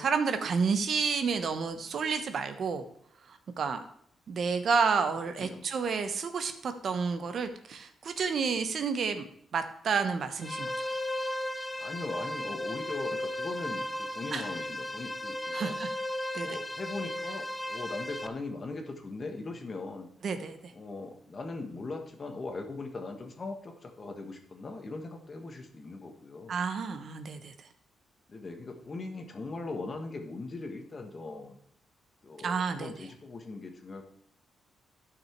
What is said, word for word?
사람들의 관심에 너무 쏠리지 말고 그러니까 내가 얼 그죠. 애초에 쓰고 싶었던 거를 꾸준히 쓰는 게 맞다는 말씀이신 거죠? 아니요, 아니요. 어 오히려 그러니까 그거는 그 본인 마음이십니다. 본인 그 그러니까 어 네네. 해 보니까 '어 남들 반응이 많은 게 더 좋네.' 이러시면 네네네. 어 '나는 몰랐지만 어 알고 보니까 나는 좀 상업적 작가가 되고 싶었나?' 이런 생각도 해 보실 수 있는 거고요. 아. 아 네네네. 네네. 그러니까 본인이 정말로 원하는 게 뭔지를 일단 좀 어 아 한번 네네. 되짚어 보시는 게 중요할